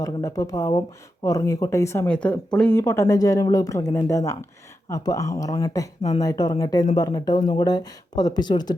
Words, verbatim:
ഉറങ്ങുന്നുണ്ട്. അപ്പോൾ പാവം ഉറങ്ങിക്കോട്ടെ ഈ സമയത്ത്. ഇപ്പോഴും ഈ പൊട്ടൻ്റെ വിചാരം ഇവൾ പ്രഗ്നൻ്റ് എന്നാണ്. അപ്പോൾ ആ ഉറങ്ങട്ടെ, നന്നായിട്ട് ഉറങ്ങട്ടെ എന്ന് പറഞ്ഞിട്ട് ഒന്നും കൂടെ പുതപ്പിച്ച് കൊടുത്തിട്ട്